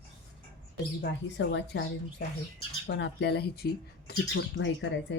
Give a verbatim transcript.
त्याची बाही सव्वा चार इंच आहे, पण आपल्याला ह्याची थ्री फोर्थ बाही करायचं आहे.